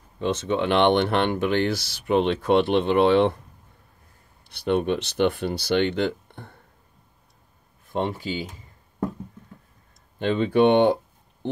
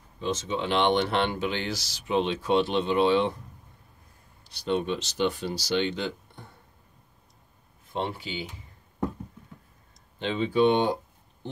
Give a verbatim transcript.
We've also got an Allen hand breeze, probably cod liver oil. Still got stuff inside it. Funky. Now we got